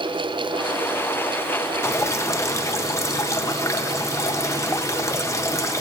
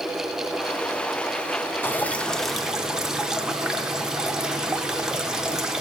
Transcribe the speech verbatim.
(no speech)